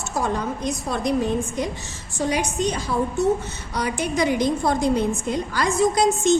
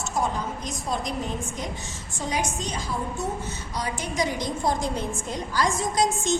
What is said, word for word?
column is for the main scale. So let's see how to uh, take the reading for the main scale. As you can see